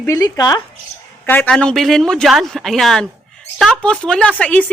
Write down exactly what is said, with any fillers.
Bili ka, kahit anong bilhin mo dyan, ayan. Tapos wala sa isip